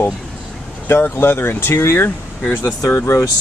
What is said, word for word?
Dark leather interior. Here's the third row